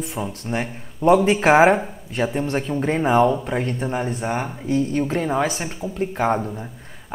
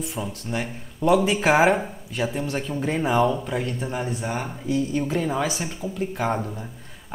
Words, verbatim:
front, né? Logo de cara já temos aqui um Greynal para a gente analisar, e, e o Greynal é sempre complicado, né?